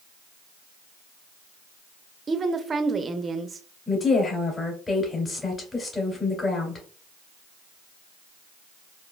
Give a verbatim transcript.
Even the friendly Indians. Medea, however, bade him snatch the stone from the ground.